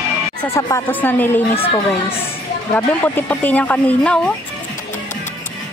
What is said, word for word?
Sa sapatos na nilinis ko guys. Grabe yung puti-puti niyang kanina oh.